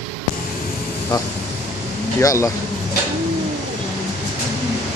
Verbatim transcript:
Ah, ya Allah.